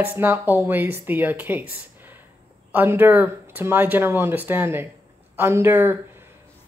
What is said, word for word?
That's not always the uh, case. Under, to my general understanding, under